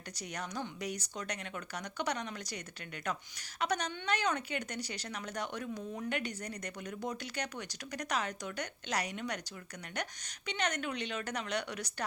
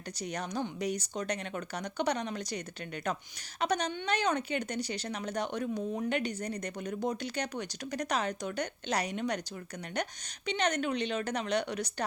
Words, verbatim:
ചെയ്യാമെന്നും base coat എങ്ങനെ കൊടുക്കാമെന്നൊക്കെ പറഞ്ഞാൽ നമ്മൾ ചെയ്തിട്ടുണ്ട് കേട്ടോ. അപ്പോൾ നന്നായി ഉണക്കിയെടുത്തതിന് ശേഷം നമ്മളിതാ ഒരു മൂണിൻ്റെ ഡിസൈൻ ഇതേപോലെ ഒരു ബോട്ടിൽ ക്യാപ്പ് വെച്ചിട്ടും പിന്നെ താഴത്തോട്ട് ലൈനും വരച്ചു കൊടുക്കുന്നുണ്ട്. പിന്നെ അതിൻ്റെ ഉള്ളിലോട്ട് നമ്മൾ ഒരു സ്റ്റാർ